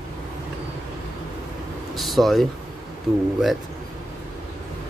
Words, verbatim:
soil too wet.